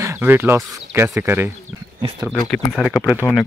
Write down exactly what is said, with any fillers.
Weight loss कैसे करे। इस तरफ देखो कितने सारे कपड़े धोने